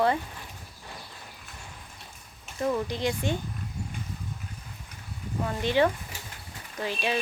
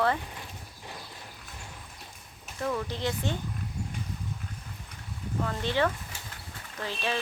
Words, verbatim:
তো উঠে গেছি মন্দিরও। তো এটা